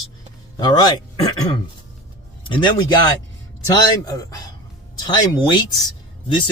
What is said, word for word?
All right. And then we got time, uh, time weights. This